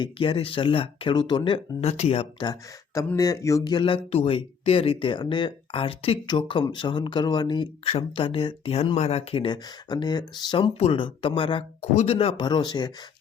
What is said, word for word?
ક્યારેય સલાહ ખેડૂતોને નથી આપતા. તમને યોગ્ય લાગતું હોય તે રીતે અને આર્થિક જોખમ સહન કરવાની ક્ષમતાને ધ્યાનમાં રાખીને અને સંપૂર્ણ તમારા ખુદના ભરોસે